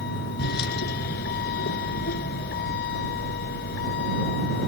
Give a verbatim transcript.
(no speech)